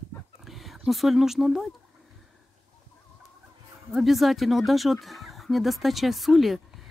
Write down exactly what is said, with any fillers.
Но соль нужно дать обязательно. Вот даже вот недостача соли